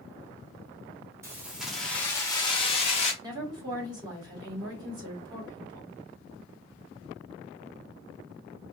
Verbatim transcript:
Never before in his life had Amory considered poor people.